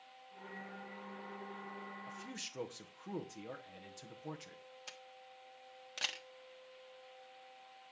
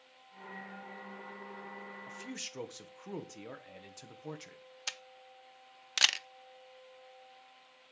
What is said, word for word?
A few strokes of cruelty are added to the portrait.